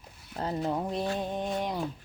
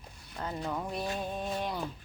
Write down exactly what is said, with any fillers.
บ้านหนองเวียง